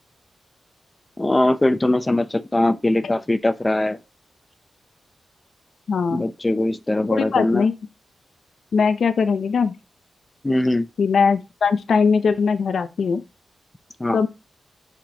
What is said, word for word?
हाँ फिर तो मैं समझ सकता हूँ आपके लिए काफी टफ रहा है हाँ। बच्चे को इस तरह कोई बड़ा बात करना। नहीं, मैं क्या करूंगी ना हम्म हम्म। कि मैं लंच टाइम में जब मैं घर आती हूँ हाँ तब